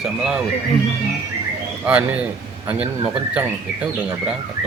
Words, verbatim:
bisa melaut. Ah ini angin mau kencang, kita udah nggak berangkat.